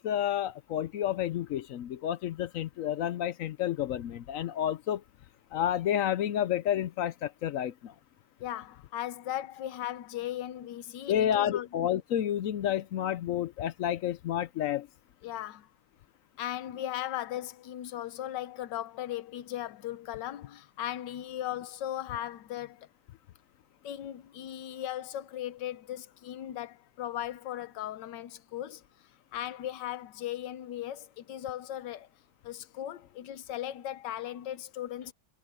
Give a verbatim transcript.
uh, quality of education because it's the cent- run by central government, and also uh, they having a better infrastructure right now. Yeah, as that we have J N V C, They it are is al- also using the smart board as like a smart labs. yeah. And we have other schemes also like uh, Doctor A P J Abdul Kalam, and he also have that thing. He also created the scheme that provide for a government schools. And we have J N V S. It is also re- a school. It will select the talented students